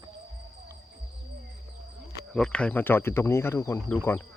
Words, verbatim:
รถใครมาจอดอยู่ตรงนี้ครับทุกคนดูก่อน